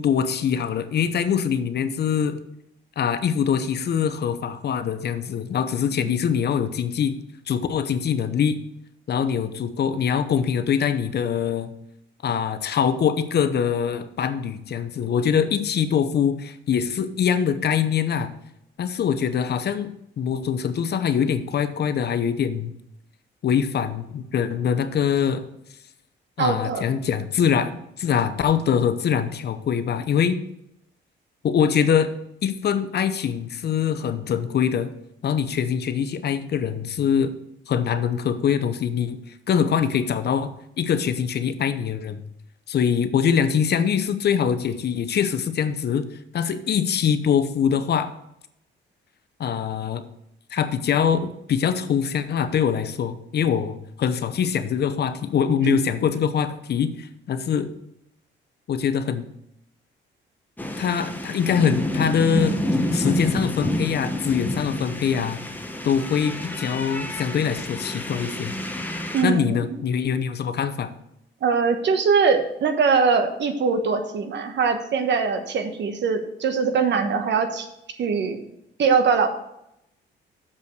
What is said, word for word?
多妻好了，因为在穆斯林里面是啊、一夫多妻是合法化的这样子，然后只是前提是你要有经济足够的经济能力，然后你有足够你要公平的对待你的啊、超过一个的伴侣这样子，我觉得一妻多夫也是一样的概念啦，但是我觉得好像某种程度上还有一点怪怪的，还有一点违反人的那个啊、怎道德。样讲自然自然道德和自然条规吧，因为我我觉得一份爱情是很珍贵的，然后你全心全意去爱一个人是很难能可贵的东西，你更何况你可以找到一个全心全意爱你的人，所以我觉得两情相悦是最好的结局，也确实是这样子。但是一妻多夫的话，呃，它比较比较抽象啊，对我来说，因为我很少去想这个话题，我我没有想过这个话题，但是我觉得很，它它应该很，它的时间上的分配啊，资源上的分配啊，都会比较相对来说奇怪一些。那你呢？嗯，你有你有什么看法？呃，就是那个一夫多妻嘛，他现在的前提是，就是这个男的还要娶娶第二个了，